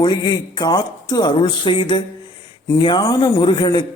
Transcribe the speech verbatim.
ஒளியை காத்து அருள் செய்த ஞான முருகனுக்கு